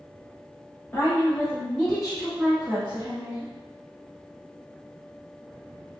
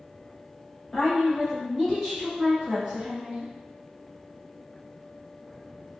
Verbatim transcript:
Riley had immediate shock mijn karakter, Henry.